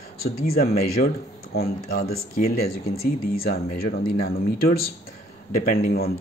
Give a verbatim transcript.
So these are measured on uh, the scale. As you can see, these are measured on the nanometers depending on